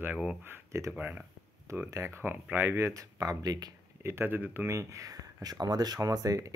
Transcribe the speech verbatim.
জায়গাও যেতে পারে না। তো দেখো প্রাইভেট পাবলিক এটা যদি তুমি আমাদের সমাজে